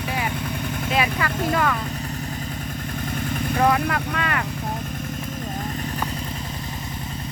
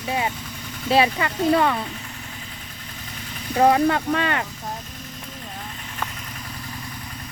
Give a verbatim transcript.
แดดแดดคักพี่น้องร้อนมากๆ